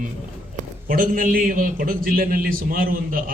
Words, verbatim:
ಕೊಡಗಿನಲ್ಲಿ ಇವಾಗ ಕೊಡಗು ಜಿಲ್ಲೆನಲ್ಲಿ ಸುಮಾರು ಒಂದು